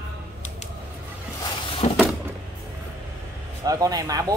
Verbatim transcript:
Rồi con này mã bốn